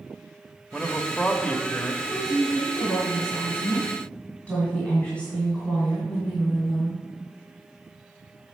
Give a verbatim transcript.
One of a frothy appearance. Put on this house, Dorothy anxiously inquired when they were alone.